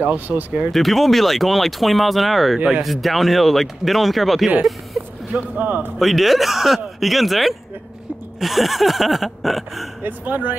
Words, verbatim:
I was so scared. Dude, people would be like going like twenty miles an hour, yeah. like just downhill. Like they don't even care about people. Yeah. Jumped off. Oh, you did? You couldn't turn? It's fun, right?